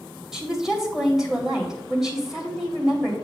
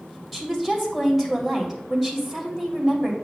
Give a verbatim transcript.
She was just going to alight when she suddenly remembered